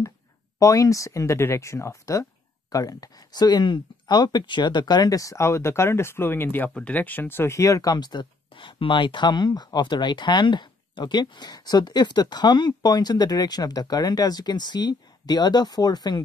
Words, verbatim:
points in the direction of the current. So in our picture, the current is our the current is flowing in the upward direction. So here comes the my thumb of the right hand. Okay, so if the thumb points in the direction of the current, as you can see, the other four fingers